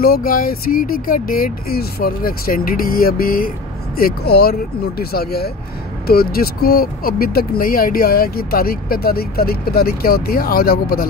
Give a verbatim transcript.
लोग आए, सीईटी का डेट इज़ फर्दर एक्सटेंडेड। ये अभी एक और नोटिस आ गया है, तो जिसको अभी तक नई आइडिया आया कि तारीख पे तारीख तारीख पे तारीख क्या होती है, आज आपको पता